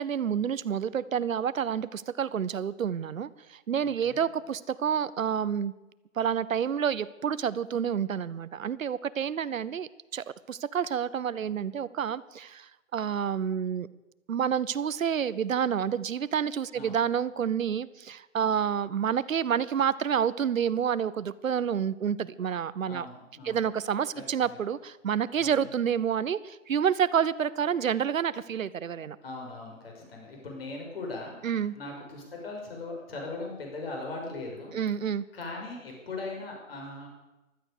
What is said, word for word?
నేను ముందు నుంచి మొదలుపెట్టాను గాబట్టి, అలాంటి పుస్తకాలు కొన్ని చదువుతూ ఉన్నాను. నేను ఓకే. ఏదో ఒక పుస్తకం ఆహ్, హ్మ్, పలానా టైంలో ఎప్పుడు చదువుతూనే ఉంటాననమాట. అంటే ఒకటేంటంటే అండి, చ పుస్తకాలు చదవటం వల్ల ఏంటంటే, ఒక ఆహ్, హ్మ్, మనం చూసే విధానం అంటే జీవితాన్ని చూసే ఆ! విధానం కొన్ని ఆహ్, మనకే మనకి మాత్రమే అవుతుందేమో అనే ఒక దృక్పథంలో ఉం ఉంటది. మన మన అవును. అవును. ఏదైనా ఒక ఖచ్చితంగా. సమస్యొచ్చినప్పుడు మనకే హ్మ్. జరుగుతుందేమో అని హ్యూమన్ సైకాలజీ ప్రకారం జనరల్‌గానే అట్లా ఫీల్ అయితారు ఎవరైనా. అవునవును. ఖచ్చితంగా. ఇప్పుడు నేను కూడా హ్మ్. నాకు పుస్తకాలు చదవ చదవడం పెద్దగా అలవాటు లేదు. హ్మ్. హ్మ్. కానీ ఎప్పుడైనా ఆహ్